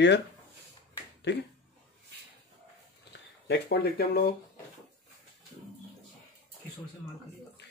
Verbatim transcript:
Clear, ठीक है। Next point देखते हैं हम लोग, किशोर से माल खरीदा।